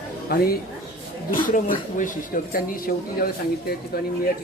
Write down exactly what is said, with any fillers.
आणि दुसरं वैशिष्ट्य त्यांनी शेवटी जेव्हा सांगितल्या ठिकाणी मी